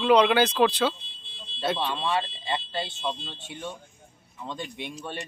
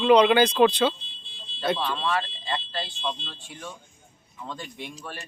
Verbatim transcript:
এগুলো অর্গানাইজ করছো? আমার একটাই স্বপ্ন ছিল, আমাদের বেঙ্গলের